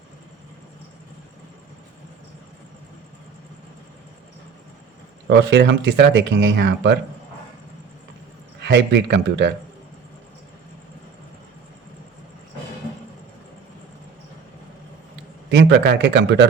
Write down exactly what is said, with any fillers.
और फिर हम तीसरा देखेंगे यहाँ पर हाइब्रिड कंप्यूटर। तीन प्रकार के कंप्यूटर